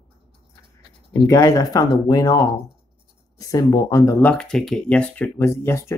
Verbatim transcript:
And guys, I found the win all symbol on the luck ticket yesterday. Was it yesterday?